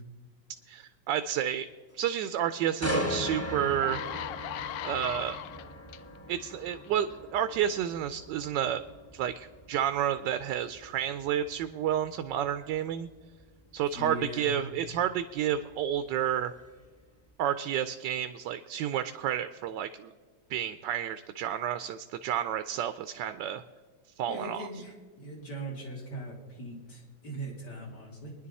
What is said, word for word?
I'd say, especially since R T S isn't super, uh, it's it was R T S isn't a, isn't a like genre that has translated super well into modern gaming, so it's hard yeah. to give it's hard to give older R T S games like too much credit for like being pioneers of the genre, since the genre itself has kind of fallen yeah, off. Yeah, yeah, genre just kind of peaked in that time, honestly.